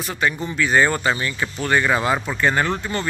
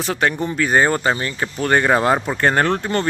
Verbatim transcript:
Incluso tengo un video también que pude grabar, porque en el último video